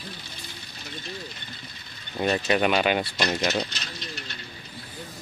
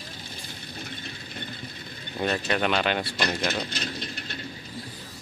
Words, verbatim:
వ్యాఖ్యాత నారాయణ స్వామి గారు.